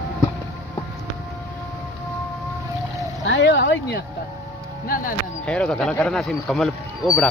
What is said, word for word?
आयो आवाज नहीं आता ना ना ना खैर तो गला करना सी कमल वो बड़ा